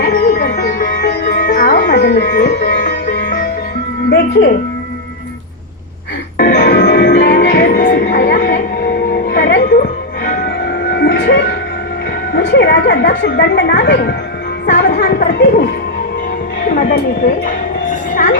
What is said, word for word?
करते। आओ मदन जी, देखिए मैंने नृत्य सिखाया है, परंतु मुझे मुझे राजा दक्ष दंड ना दे। सावधान करती हूँ। मदन जी शांत